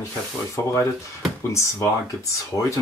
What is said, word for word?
für euch vorbereitet. Und zwar gibt es heute